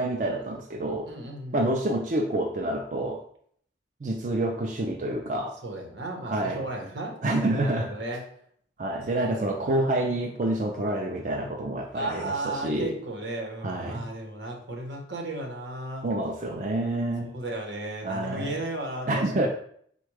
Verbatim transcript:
みたいだったんですけど、うんうんうん、まあ、どうしても中高ってなると、実力主義というか。そうだよな。まあ、しょうがないよな。はい。で、なんかその後輩にポジションを取られるみたいなこともやっぱりありましたし。結構ね、うん、はい。まあでもな、こればっかりはな。そうなんですよね。そうだよね。何も言えないわな、確かに。